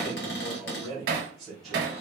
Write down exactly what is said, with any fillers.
taking more already, said Jim.